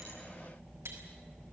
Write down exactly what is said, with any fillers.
(no speech)